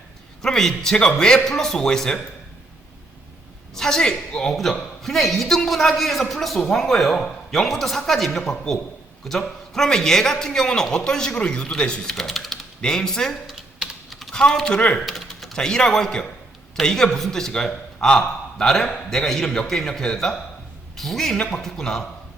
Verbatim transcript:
그러면 이 제가 왜 플러스 오 했어요? 사실 어 그죠? 그냥 이등분하기 위해서 플러스 오 한 거예요. 영부터 사까지 입력받고, 그죠? 그러면 얘 같은 경우는 어떤 식으로 유도될 수 있을까요? names count를 자 이라고 할게요. 자 이게 무슨 뜻일까요? 아 나름 내가 이름 몇 개 입력해야 된다? 두 개 입력받겠구나.